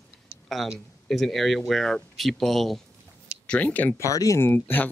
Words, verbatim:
um, is an area where people drink and party and have